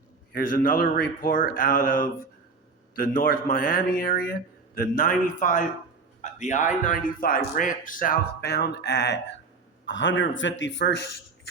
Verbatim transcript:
Here's another report out of the North Miami area. The ninety-five, the I ninety-five ramp southbound at one hundred fifty-first